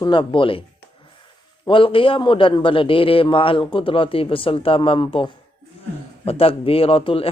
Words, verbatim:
sunnah boleh. Wal qiyamu dan berdiri ma'al qudrati beserta mampu. Wa takbiratul